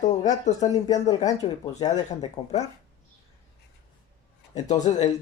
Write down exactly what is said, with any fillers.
gato está limpiando el gancho y pues ya dejan de comprar. Entonces el